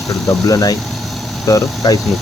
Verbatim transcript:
तर दबलं नाही तर काहीच नुकसान